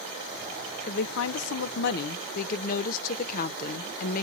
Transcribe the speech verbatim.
If they find a sum of money, they give notice to the captain, and make